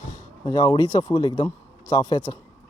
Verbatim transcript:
म्हणजे आवडीचं फूल एकदम चाफ्याचं.